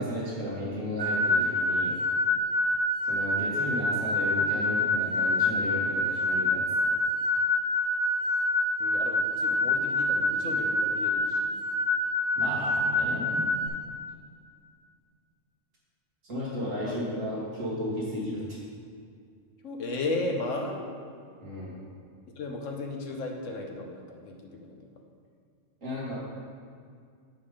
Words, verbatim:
朝一からミーティングが入ってる時に、その月曜日の朝で動き始めとかなんか日曜の夜ぐらいが一番いいと思うんですよね。うん、あ、でもね、そういうの合理的でいいかもね。日曜の夜とか家にいるし。まあね。その人は来週から京都オフィス行きだって。今日、ええー、まあ、うん。それはもう完全に駐在じゃないけど、なんか転勤ってことっていうか。いや、なんか、